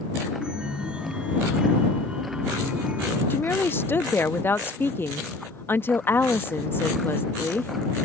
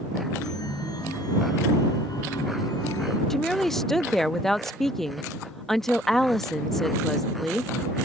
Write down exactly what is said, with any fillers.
She merely stood there without speaking until Allison said pleasantly,